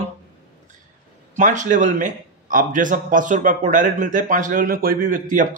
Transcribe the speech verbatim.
पांच लेवल में आप जैसा पाँच सौ रुपये आपको डायरेक्ट मिलते हैं, पांच लेवल में कोई भी व्यक्ति आपका